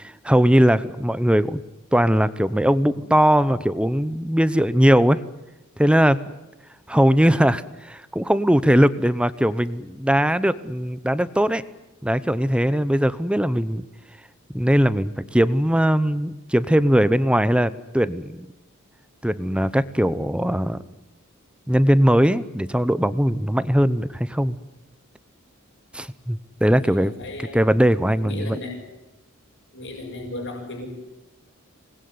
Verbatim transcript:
Hầu như là mọi người cũng toàn là kiểu mấy ông bụng to và kiểu uống bia rượu nhiều ấy, thế nên là hầu như là cũng không đủ thể lực để mà kiểu mình đá được đá được tốt ấy. Đấy kiểu như thế, nên bây giờ không biết là mình nên là mình phải kiếm um, kiếm thêm người bên ngoài, hay là tuyển tuyển uh, các kiểu uh, nhân viên mới ấy, để cho đội bóng của mình nó mạnh hơn được hay không. Đấy là kiểu cái cái, cái vấn đề của anh là như Nghĩ là vậy. nên, nghĩ là nên mở rộng cái